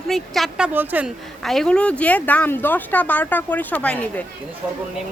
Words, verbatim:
আপনি চারটা বলছেন, এগুলো যে দাম দশটা বারোটা করে সবাই নেবে।